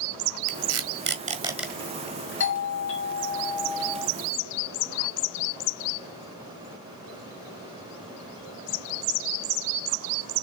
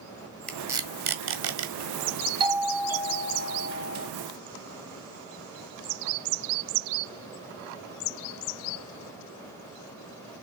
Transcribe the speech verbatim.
(no speech)